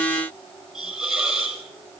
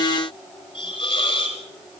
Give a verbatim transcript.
(no speech)